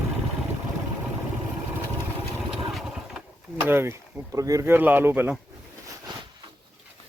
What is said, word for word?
ਲੈ ਵੀ ਉੱਪਰ ਗਿਰ ਗਿਰ ਲਾ ਲਓ ਪਹਿਲਾਂ।